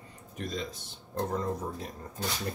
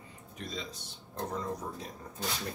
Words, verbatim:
do this over and over again. Let's make